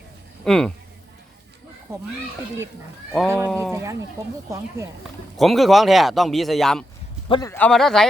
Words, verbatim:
อืมขมกินลิดนะแต่ว่าบีสยามนี่ขมคือของแท้ขมคือของแท้ต้องบีสยามเพิ่นเอามาได้ใส่